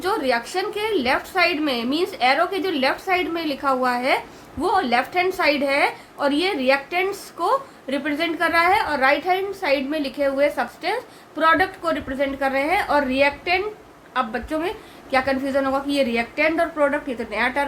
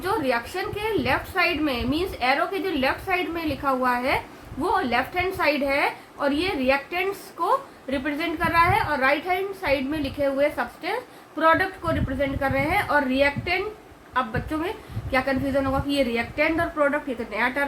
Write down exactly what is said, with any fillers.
जो रिएक्शन के left side में मींस एरो के जो लेफ्ट साइड में लिखा हुआ है वो लेफ्ट हैंड साइड है और ये रिएक्टेंट्स को रिप्रेजेंट कर रहा है, और राइट हैंड साइड में लिखे हुए सब्सटेंस प्रोडक्ट को रिप्रेजेंट कर रहे हैं। और रिएक्टेंट, अब बच्चों में क्या कंफ्यूजन होगा कि ये रिएक्टेंट और प्रोडक्ट, ये तो नया टर्म